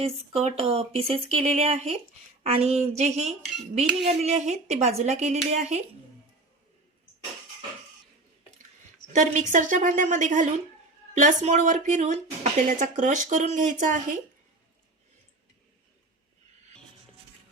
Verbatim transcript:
Cut pieces केलेले आहेत आणि जे हे बी निघालेले आहेत ते बाजूला केलेले आहे. तर मिक्सरच्या भांड्यामध्ये घालून प्लस मोडवर फिरवून आपल्याला याचा क्रश करून घ्यायचा आहे.